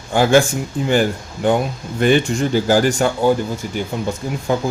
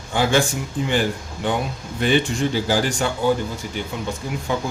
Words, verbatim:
adresse email. Donc veillez toujours de garder ça hors de votre téléphone parce qu'une fois que